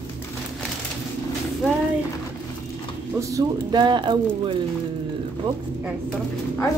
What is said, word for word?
فاي بصوا ده اول بوكس. يعني الصراحه